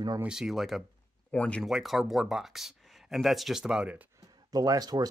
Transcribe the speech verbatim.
You normally see like a orange and white cardboard box, and that's just about it. The last horse